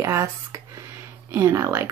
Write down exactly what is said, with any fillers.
esque, and I like